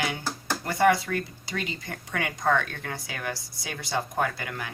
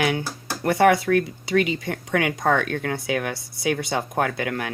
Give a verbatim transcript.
And with our three D printed part, you're going to save us, save yourself quite a bit of money.